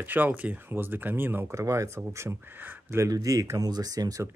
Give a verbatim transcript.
Качалки возле камина укрывается, в общем, для людей, кому за семьдесят